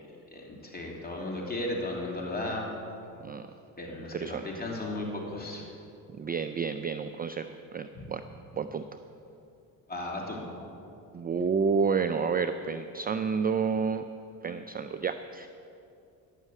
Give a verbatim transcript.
Eh, sí, todo el mundo quiere, todo el mundo lo da, Mm, pero los que lo interesante. aplican son muy pocos. Bien, bien, bien, un consejo. Bien, bueno, buen punto. Va tú. Bueno, a ver, pensando, pensando, ya.